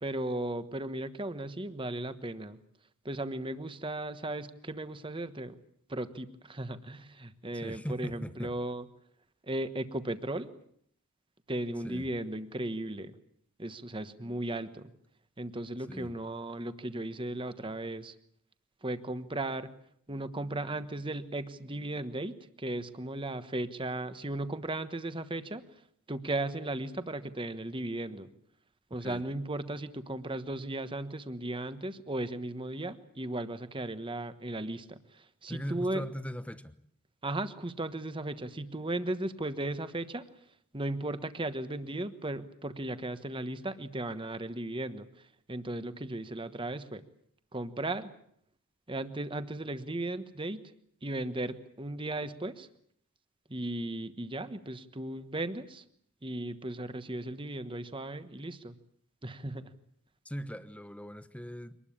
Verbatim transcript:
Pero, pero mira que aún así vale la pena. Pues a mí me gusta, ¿sabes qué me gusta hacerte? Pro tip. Sí. Eh, por ejemplo, eh, Ecopetrol te dio un Sí. dividendo increíble. Es, o sea, es muy alto. Entonces lo que Sí. uno, lo que yo hice la otra vez fue comprar, uno compra antes del ex dividend date, que es como la fecha, si uno compra antes de esa fecha, tú quedas en la lista para que te den el dividendo. O Ok. sea, no importa si tú compras dos días antes, un día antes o ese mismo día, igual vas a quedar en la, en la lista. Si Tiene que ser tú, justo eh, antes de esa fecha. ajá, justo antes de esa fecha, si tú vendes después de esa fecha, no importa que hayas vendido, pero- porque ya quedaste en la lista y te van a dar el dividendo. Entonces lo que yo hice la otra vez fue comprar antes, antes del ex dividend date y vender un día después y, y ya, y pues tú vendes y pues recibes el dividendo ahí suave y listo. Sí, claro, lo, lo bueno es que